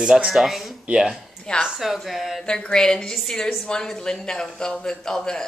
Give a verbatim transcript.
That stuff, yeah. Yeah. So good. They're great. And did you see there's one with Linda with all the all the